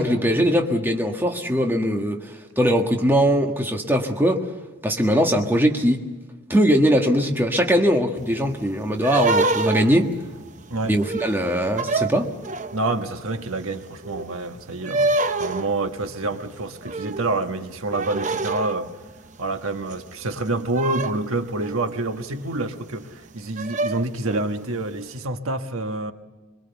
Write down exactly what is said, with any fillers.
que le P S G déjà peut gagner en force, tu vois, même euh, dans les recrutements, que ce soit staff ou quoi, parce que maintenant c'est un projet qui peut gagner la Champions League, tu vois. Chaque année on recrute des gens qui en mode ah on, on va gagner, ouais. Et au final euh, ça se fait pas. Non mais ça serait bien qu'il la gagne, franchement, ouais, ça y est là. Vraiment, tu vois, c'est un peu toujours ce que tu disais tout à l'heure, la malédiction là-bas, et cetera. Voilà, quand même, ça serait bien pour eux, pour le club, pour les joueurs, et puis en plus c'est cool là, je crois qu'ils ils, ils ont dit qu'ils allaient inviter les six cents staff. Euh...